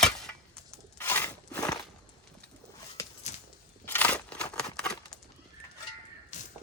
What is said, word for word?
(no speech)